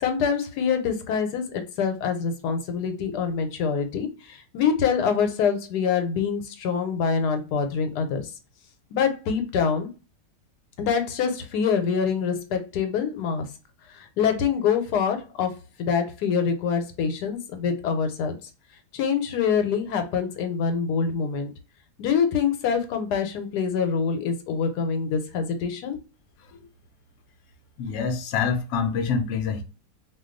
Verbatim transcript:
Sometimes fear disguises itself as responsibility or maturity. We tell ourselves we are being strong by not bothering others. But deep down, that's just fear wearing respectable mask. Letting go for of that fear requires patience with ourselves. Change rarely happens in one bold moment. Do you think self-compassion plays a role in overcoming this hesitation? Yes, self compassion plays a